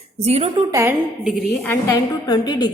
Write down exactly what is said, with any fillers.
zero to ten degree and ten to twenty degree